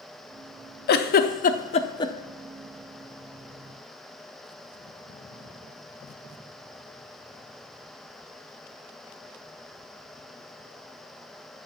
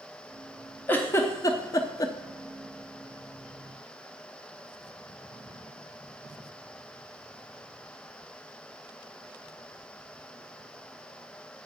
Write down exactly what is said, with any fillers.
(no speech)